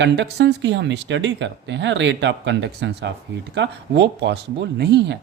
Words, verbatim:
कंडक्शंस की हम स्टडी करते हैं, रेट ऑफ कंडक्शंस ऑफ हीट का, वो पॉसिबल नहीं है।